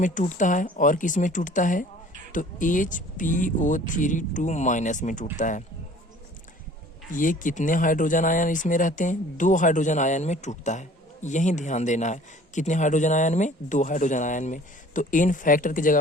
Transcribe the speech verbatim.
में टूटता है और किस में टूटता है, तो H P O three to minus में टूटता है। ये कितने हाइड्रोजन आयन इसमें रहते हैं, दो हाइड्रोजन आयन में टूटता है, यही ध्यान देना है। कितने हाइड्रोजन आयन में, दो हाइड्रोजन आयन में। तो एन फैक्टर की जगह